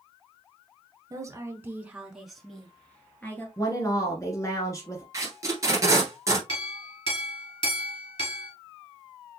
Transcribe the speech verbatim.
Those are indeed holidays to me. I go. One and all, they lounged with